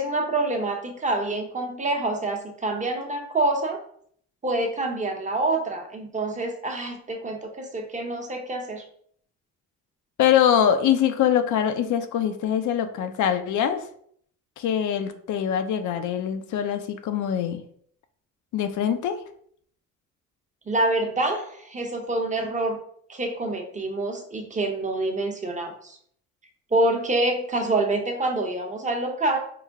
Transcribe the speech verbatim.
una problemática bien compleja, o sea, si cambian una cosa, puede cambiar la otra. Entonces, ay, te cuento que estoy que no sé qué hacer. Pero, ¿y si colocaron, y si escogiste ese local, sabías que él te iba a llegar el sol así como de, de frente? La verdad, eso fue un error que cometimos y que no dimensionamos, porque casualmente cuando íbamos al local,